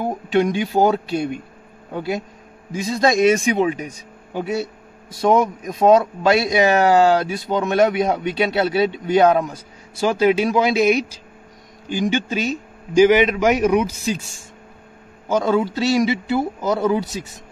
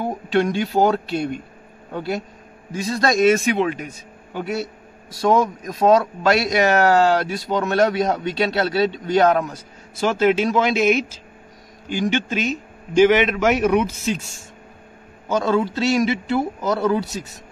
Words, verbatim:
to twenty-four K V. Okay, this is the A C voltage. Okay, so for by uh, this formula we have we can calculate V R M S. So thirteen point eight into three divided by root six, or root three into two, or root six.